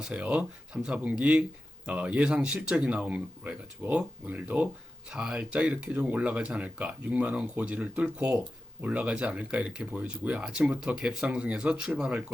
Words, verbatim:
하세요. 삼, 사분기 어, 예상 실적이 나옴으로 해가지고 오늘도 살짝 이렇게 좀 올라가지 않을까, 육만 원 고지를 뚫고 올라가지 않을까 이렇게 보여지고요. 아침부터 갭 상승해서 출발할 것